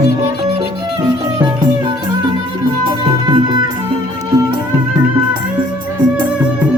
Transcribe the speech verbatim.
(no speech)